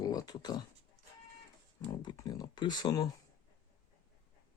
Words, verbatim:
була тут, мабуть, не написано.